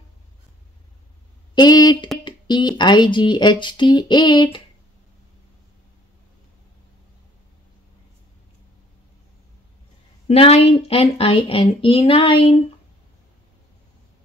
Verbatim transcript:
eight, E I G H T, eight. Nine, N I N E, nine.